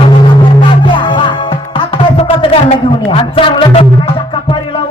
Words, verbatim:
घेऊन या चांगलं